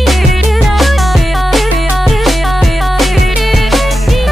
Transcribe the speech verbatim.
(no speech)